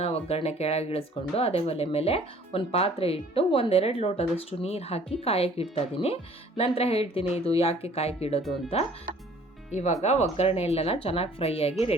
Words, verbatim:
ಒಗ್ಗರಣೆ ಕೆಳಗೆ ಇಳಿಸ್ಕೊಂಡು ಅದೇ ಒಲೆ ಮೇಲೆ ಒಂದು ಪಾತ್ರೆ ಇಟ್ಟು ಒಂದೆರಡು ಲೋಟದಷ್ಟು ನೀರು ಹಾಕಿ ಕಾಯಕ್ಕೆ ಇಡ್ತಾ ಇದ್ದೀನಿ. ನಂತರ ಹೇಳ್ತೀನಿ ಇದು ಯಾಕೆ ಕಾಯಕ್ಕೆ ಇಡೋದು ಅಂತ. ಇವಾಗ ಒಗ್ಗರಣೆ ಎಲ್ಲನ ಚೆನ್ನಾಗಿ ಫ್ರೈ ಆಗಿ